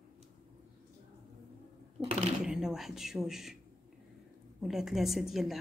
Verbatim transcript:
وكندير هنا واحد جوج ولا ثلاثه ديال